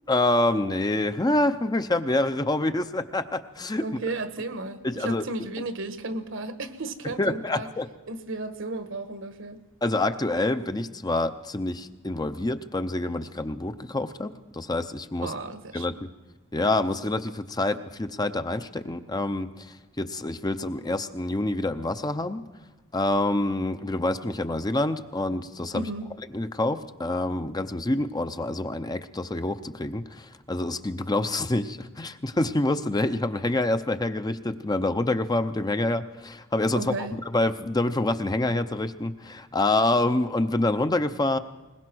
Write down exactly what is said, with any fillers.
Ähm, ne, ich habe mehrere Hobbys. Okay, erzähl mal. Ich Ich habe also ziemlich wenige. Ich könnte ein paar, ich könnte ein paar Inspirationen brauchen dafür. also aktuell bin ich zwar ziemlich involviert beim Segeln, weil ich gerade ein Boot gekauft habe. Das heißt, ich muss Oh, sehr schön. relativ, ja, muss relativ viel Zeit, viel Zeit da reinstecken. Ähm, jetzt, ich will es am ersten Juni wieder im Wasser haben. Ähm, wie du weißt, bin ich ja in Neuseeland und das habe ich in Mhm. Wellington gekauft, ähm, ganz im Süden. Oh, das war so ein Act, das hier hochzukriegen. Also es, du glaubst es nicht, dass ich musste, ne? Ich habe einen Hänger erstmal hergerichtet, bin dann da runtergefahren mit dem Hänger, habe erst mal zwei Okay. Wochen dabei, damit verbracht, den Hänger herzurichten, ähm, und bin dann runtergefahren.